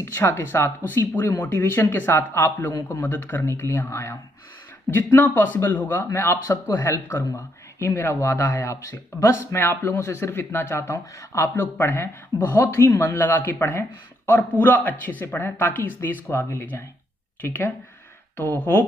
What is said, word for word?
इच्छा के साथ, उसी पूरे मोटिवेशन के साथ आप लोगों को मदद करने के लिए यहाँ आया हूँ। जितना पॉसिबल होगा मैं आप सबको हेल्प करूँगा, ये मेरा वादा है आपसे। बस मैं आप लोगों से सिर्फ इतना चाहता हूँ, आप लोग पढ़ें, बहुत ही मन लगा के पढ़ें और पूरा अच्छे से पढ़ें ताकि इस देश को आगे ले जाएं। ठीक है, तो होप